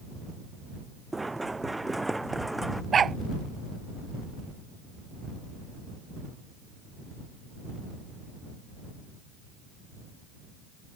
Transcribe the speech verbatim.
(no speech)